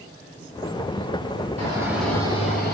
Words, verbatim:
(no speech)